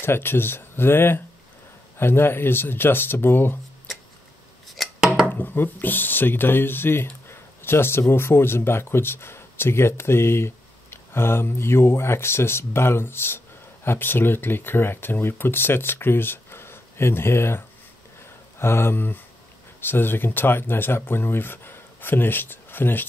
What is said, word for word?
catches there, and that is adjustable. Whoops, see daisy, adjustable forwards and backwards to get the um, yaw axis balance absolutely correct. And we put set screws in here um, so that we can tighten that up when we've finished finished